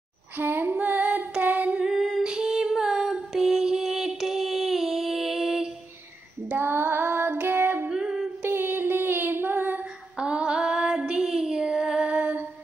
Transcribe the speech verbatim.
හැමතැන් හිම පිහිටි දාගැබ් පිළිම ආදිය